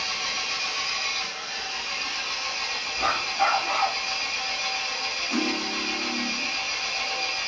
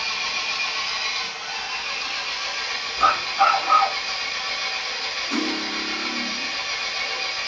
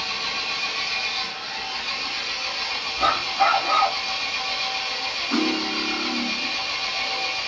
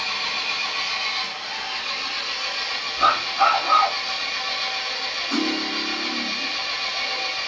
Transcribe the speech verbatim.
(no speech)